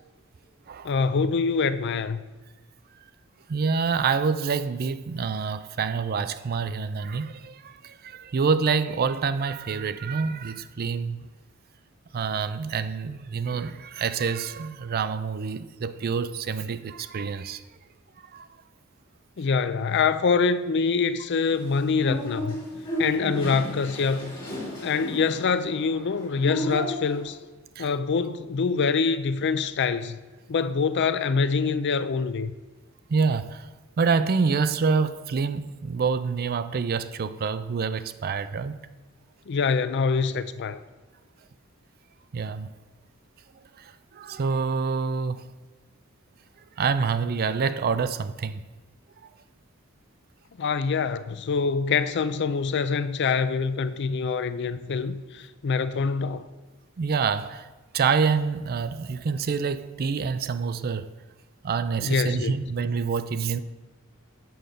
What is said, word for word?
Uh, who do you admire? Yeah, I was like big uh, fan of Rajkumar Hiranandani. He was like all time my favorite. You know, his film um, and you know S S Rama movie, the pure cinematic experience. Yeah, yeah. Uh, for it, me, it's uh, Mani Ratnam and Anurag Kashyap and Yasraj. You know, Yasraj films uh, both do very different styles, but both are amazing in their own way. Yeah, but I think Yash Raj film was named after Yash Chopra, who have expired, right? Yeah, yeah. Now he's expired. Yeah. So I'm hungry. Yeah, let's order something. Ah, yeah. So get some samosas and chai. We will continue our Indian film marathon talk. Yeah, chai and uh, you can say like tea and samosa are Yes, necessary yes. when we watch Indian.